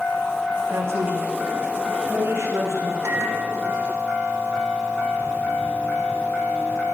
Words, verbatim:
That's